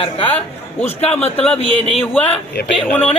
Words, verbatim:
का, उसका मतलब ये नहीं हुआ कि उन्होंने